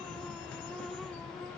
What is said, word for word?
(no speech)